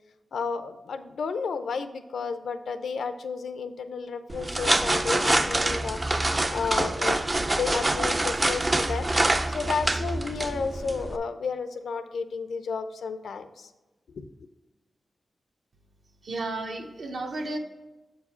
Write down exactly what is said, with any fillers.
Uh, I don't know why, because but uh, they are choosing internal references, and they are choosing uh, uh, like they are giving preference to them. So that's why we are also uh, we are also not getting the job sometimes. Yeah, nowadays